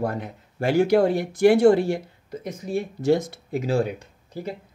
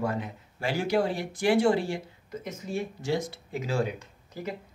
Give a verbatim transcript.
One है, value क्या हो रही है, चेंज हो रही है, तो इसलिए जस्ट इग्नोर इट। ठीक है।